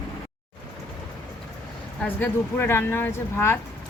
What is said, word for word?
আজকে দুপুরে রান্না হয়েছে ভাত,